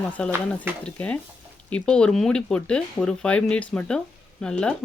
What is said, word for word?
மசாலா தான் நான் சேர்த்துருக்கேன். இப்போ ஒரு மூடி போட்டு ஒரு ஃபைவ் மினிட்ஸ் மட்டும் நல்லா